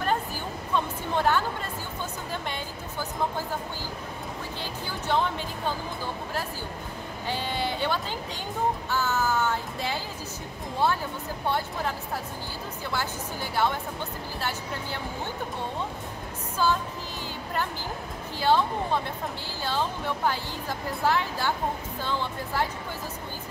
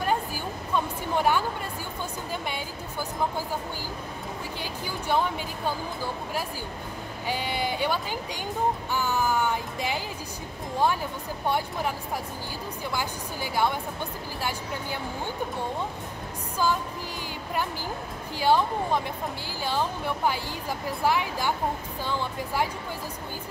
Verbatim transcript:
Brasil, como se morar no Brasil fosse um demérito, fosse uma coisa ruim, porque que o John americano mudou pro Brasil. É, eu até entendo a ideia de tipo, olha, você pode morar nos Estados Unidos, eu acho isso legal, essa possibilidade pra mim é muito boa, só que pra mim, que amo a minha família, amo o meu país, apesar da corrupção, apesar de coisas ruins,